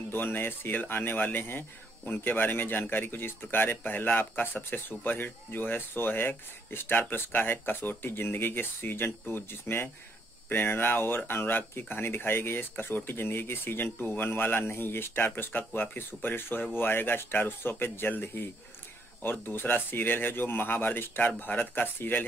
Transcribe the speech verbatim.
दो नए सीरियल आने वाले हैं, उनके बारे में जानकारी कुछ इस प्रकार है। पहला आपका सबसे सुपरहिट जो है शो है स्टार प्लस का है कसौटी जिंदगी के सीजन टू, जिसमें प्रेरणा और अनुराग की कहानी दिखाई गई है। इस कसौटी जिंदगी की सीजन टू वन वाला नहीं, ये स्टार प्लस का काफी सुपरहिट शो है, वो आएगा स्टार उत्सव पे जल्द ही। और दूसरा सीरियल है जो महाभारत स्टार भारत का सीरियल है।